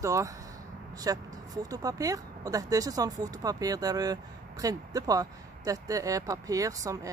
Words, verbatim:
da kjøpt fotopapir. Og dette er ikke sånn fotopapir der du printer på. Dette er papir som er